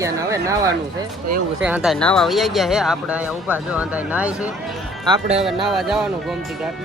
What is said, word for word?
હવે નાવાનું છે તો એવું છે અંધાય નાવા વહી ગયા છે આપણે અહીંયા ઊભા જો અંધાય નાય છે આપણે હવે નાવા જવાનું ગોમતી ઘાટ